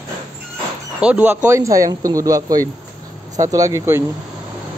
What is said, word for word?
Oh, dua koin sayang, tunggu dua koin. Satu lagi koinnya.